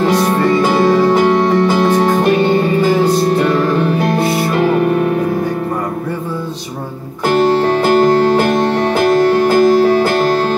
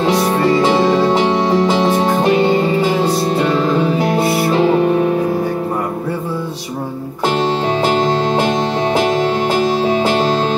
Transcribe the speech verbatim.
run cold.